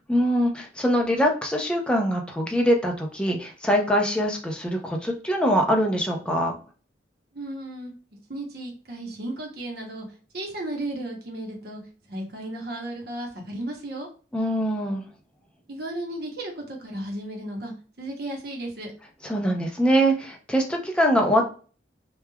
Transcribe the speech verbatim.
うん、そのリラックス習慣が途切れた時、再開しやすくするコツっていうのはあるんでしょうか？うーん、いちにちいっかい深呼吸など小さなルールを決めると再開のハードルが下がりますよ。うん、気軽にできることから始めるのが続けやすいです。そうなんですね。テスト期間が終わっ